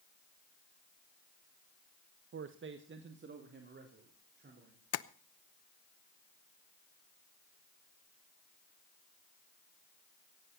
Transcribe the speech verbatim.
For his face, Denton stood over him irresolute, trembling.